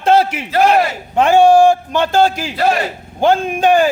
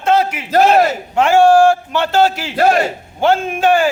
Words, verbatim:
माता की जय, भारत माता की जय, वंदे।